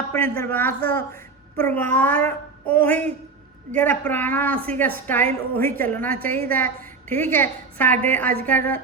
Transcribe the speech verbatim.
ਆਪਣੇ ਦਰਬਾਰ ਤੋਂ ਪਰਿਵਾਰ ਉਹੀ ਜਿਹੜਾ ਪੁਰਾਣਾ ਸੀਗਾ ਸਟਾਈਲ ਉਹੀ ਚੱਲਣਾ ਚਾਹੀਦਾ, ਠੀਕ ਹੈ। ਸਾਡੇ ਅੱਜ ਕੱਲ੍ਹ